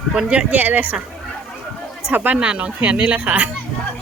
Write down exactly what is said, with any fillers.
คนเยอะแยะเลยค่ะชาวบ้านนาหนองแคนนี่แหละค่ะ